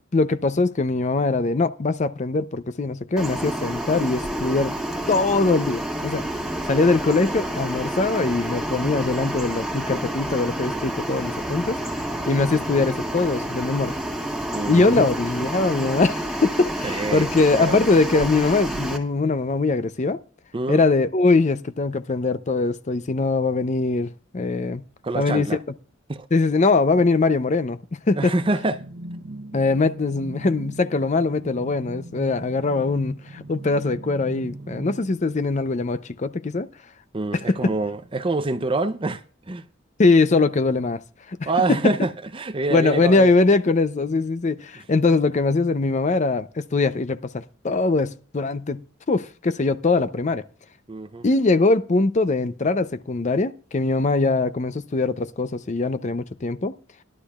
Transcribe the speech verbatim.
Lo que pasó es que mi mamá era de, no, vas a aprender porque sí, no sé qué, me hacía sentar y estudiar todo el día. O sea, salía del colegio, almorzaba y me ponía delante de la mi carpetita de lo que he escrito todos mis apuntes y me hacía estudiar eso todo, de memoria. Y yo la odiaba, mi mamá, porque aparte de que mi mamá es un- una mamá muy agresiva, ¿Mm? era de, uy, es que tengo que aprender todo esto y si no va a venir, eh, Con va la a venir chancla. cierto... Sí, sí, sí, no, va a venir Mario Moreno. Eh, metes, saca lo malo, mete lo bueno. Es, eh, agarraba un, un pedazo de cuero ahí. eh, no sé si ustedes tienen algo llamado chicote, quizá. Mm, es como, es como un cinturón. Sí, solo que duele más. Ah, viene, Bueno, viene venía, con... venía con eso, sí, sí, sí. Entonces lo que me hacía hacer mi mamá era estudiar y repasar todo eso durante, uf, qué sé yo, toda la primaria. Ujú. Y llegó el punto de entrar a secundaria, que mi mamá ya comenzó a estudiar otras cosas y ya no tenía mucho tiempo.